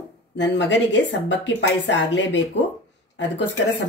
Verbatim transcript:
ನನ್ನ ಮಗನಿಗೆ ಸಬ್ಬಕ್ಕಿ ಪಾಯಸ ಆಗಲೇಬೇಕು, ಅದಕ್ಕೋಸ್ಕರ